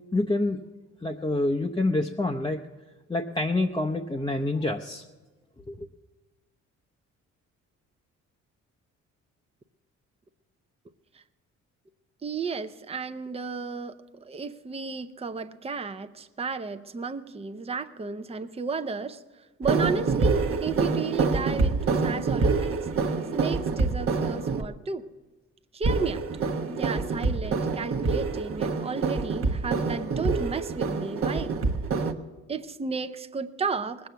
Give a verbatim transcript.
You can like uh, you can respond like like tiny comic ninjas. Yes, and uh, if we covered cats, parrots, monkeys, raccoons, and few others, but honestly, if we really dive into science Olympics, snakes deserve a spot too. Hear me out. They are silent, calculating, and already have that "don't mess with me" vibe. If snakes could talk,